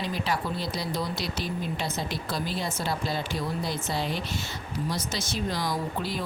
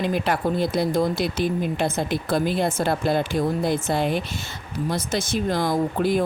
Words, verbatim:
आणि मी टाकून घेतले आणि दोन ते तीन मिनटासाठी कमी गॅसवर आपल्याला ठेवून द्यायचं आहे। मस्त अशी उकळी